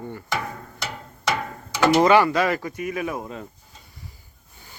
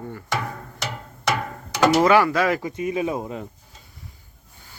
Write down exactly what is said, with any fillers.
ਮੋਹਰਾ ਹੁੰਦਾ ਵੇ ਕੋਈ ਚੀਜ਼ ਲੈ ਲਓ ਹੋਰ